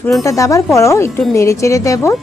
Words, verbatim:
ফোড়নটা দেওয়ার পরও একটু নেড়ে চেড়ে দেব।